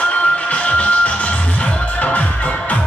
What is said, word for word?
(no speech)